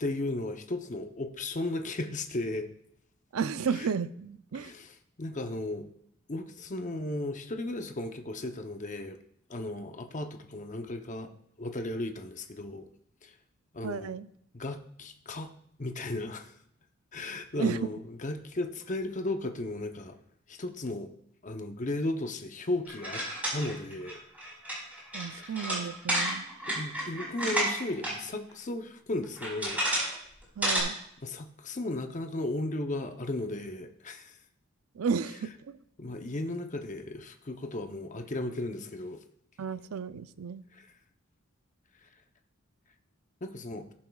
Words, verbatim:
ていうのは一つのオプションな気がして、あ、そうなんです。なんかあの、僕、その、一人暮らしとかも結構してたので、あの、アパートとかも何回か渡り歩いたんですけど、あの、はい。楽器かみたいな、あの、楽器が使えるかどうかっていうのもなんか、一つの、あの、グレードとして表記があったので、あ、そうなんですね。僕も趣味でサックスを吹くんですけど、はい。サックスもなかなかの音量があるので、まあ、家の中で吹くことはもう諦めてるんですけど、あ、そうなんですね。なんかその、